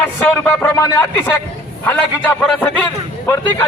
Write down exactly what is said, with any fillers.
स्वरूपाप्रमाणे अतिशय हालाकीच्या परिस्थितीत प्रत्येकाच्या